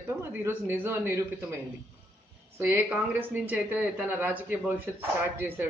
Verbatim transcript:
అది ఈరోజు నిజం నిరూపితమైంది. సో ఏ కాంగ్రెస్ నుంచి అయితే తన రాజకీయ భవిష్యత్తు స్టార్ట్ చేశాడు